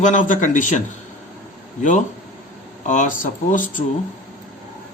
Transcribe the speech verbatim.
one of the condition you are supposed to